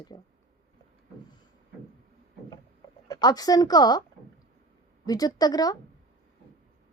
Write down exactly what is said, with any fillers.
option क विजुक्त ग्रह,